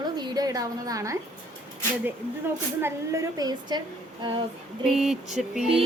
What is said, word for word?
Video ഇടാവുന്നതാണ്. ഇത് നോക്ക്, ഇത് നല്ലൊരു പേസ്റ്റ് പീച്ച്